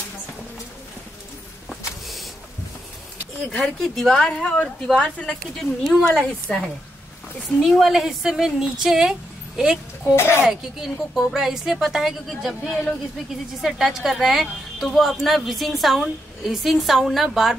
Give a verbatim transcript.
ये घर की दीवार है और दीवार से लगके जो नींव वाला हिस्सा है, इस नींव वाले हिस्से में नीचे एक कोबरा है, क्योंकि इनको कोबरा इसलिए पता है क्योंकि जब भी ये लोग इसमें किसी चीज से टच कर रहे हैं तो वो अपना विसिंग साउंड हिसिंग साउंड ना बार